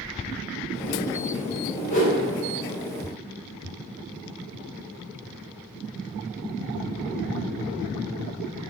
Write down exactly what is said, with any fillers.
(no speech)